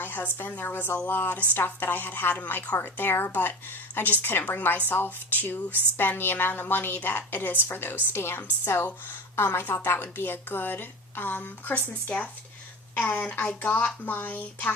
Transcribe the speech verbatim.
my husband, there was a lot of stuff that I had had in my cart there, but I just couldn't bring myself to spend the amount of money that it is for those stamps. So um, I thought that would be a good um, Christmas gift. And I got my pack